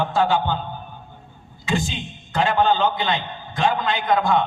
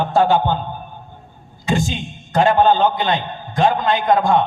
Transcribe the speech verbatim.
अब तक अपन कृषि करे वाला लोग के लाई गर्व नहीं करभा।